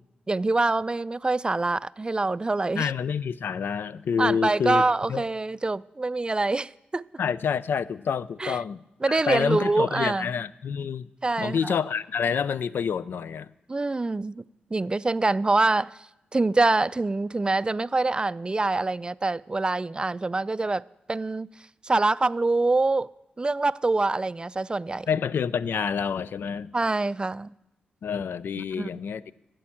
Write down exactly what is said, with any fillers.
อย่างที่ว่าว่าไม่ไม่ค่อยสาระให้เราเท่าไหร่ ใช่ มันไม่มีสาระ คือ อ่านไปคือ ก็โอเค จบ ไม่มีอะไร ใช่ ๆ ๆ ถูกต้อง ไม่ได้ๆ อ่านไปเรียนรแล้วมัูน้ ก็จบออา ย่างนั้นน่ะ อืม ใช่คของพี่่ชอะ บอ่านอะไรแล้วมันมีประโยชน์หน่อยอะ อืม หญิงก็เช่นกัน เพราะว่าถึงจะ ถึง ถึงแม้จะไม่ค่อยได้อ่านนิยาย อะไรอย่างเงี้ย แต่เวลาหญิงอ่านส่วนมากก็จะแบบเป็นสาระความรู้เรื่องรอบตัว อะไรอย่างเงี้ยเสียส่วนใหญ่ ให้ประเทืองปัญญาเราอะ ใช่ไหม? ใช่ค่ะ เออ ดี อือ อย่างเงี้ย ดี